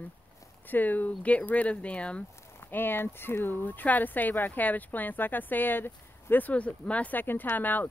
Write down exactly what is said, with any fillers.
to get rid of them and to try to save our cabbage plants. Like I said, this was my second time out